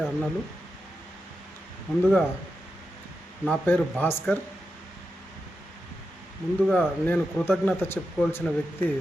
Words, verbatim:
అన్నలు, ముందుగా నా పేరు భాస్కర్. ముందుగా నేను కృతజ్ఞత చెప్పుకోవాల్సిన వ్యక్తి